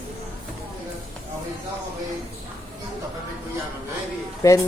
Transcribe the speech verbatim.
เอาไปต้องเอาไปยิ่งกลับไปเป็นตัวอย่างหน่อยไงพี่เป็น